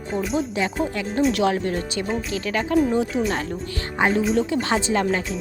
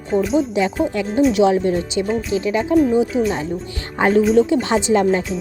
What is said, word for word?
করব। দেখো একদম জল বেরোচ্ছে এবং কেটে রাখা নতুন আলু, আলুগুলোকে ভাজলাম না কিন্তু